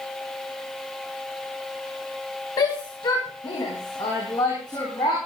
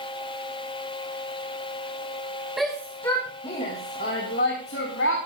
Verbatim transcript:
Mister Penis, I'd like to wrap